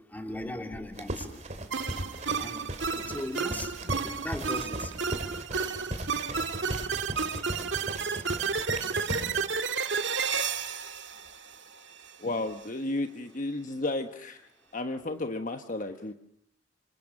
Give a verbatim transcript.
and like that, like that, like that. So yes, that's just it. Wow, you, it's like I'm in front of a master like you.